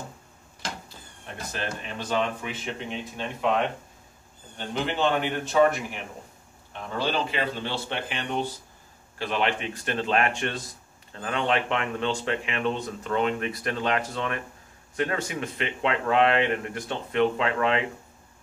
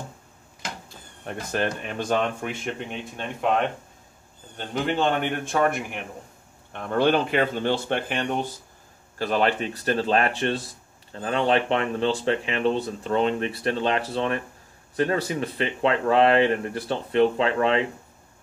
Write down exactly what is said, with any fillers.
Like I said, Amazon free shipping, eighteen ninety-five. Then moving on, I needed a charging handle. Um, I really don't care for the mil-spec handles because I like the extended latches, and I don't like buying the mil-spec handles and throwing the extended latches on it. So they never seem to fit quite right, and they just don't feel quite right.